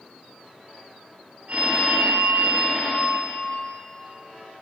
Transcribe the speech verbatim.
(no speech)